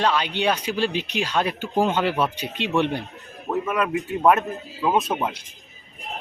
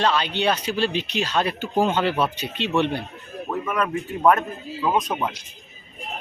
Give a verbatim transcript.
এগিয়ে আসছে বলে বিক্রির হার একটু কম হবে ভাবছে, কি বলবেন? বইমেলার বিক্রি বাড়বে, ক্রমশ বাড়ছে।